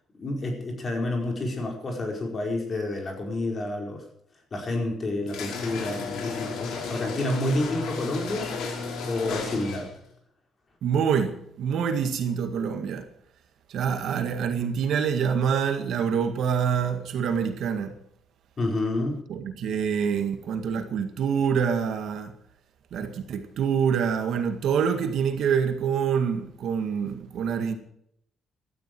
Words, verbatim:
mm, e- echa de menos muchísimas cosas de su país, desde la comida, los, la gente, la cultura, muchísimas cosas. Argentina es muy distinto a Colombia o es similar. Muy, muy distinto a Colombia. O sea, a Ar- Argentina le llaman la Europa suramericana, Ujú. porque en cuanto a la cultura, la arquitectura, bueno, todo lo que tiene que ver con, con, con Argentina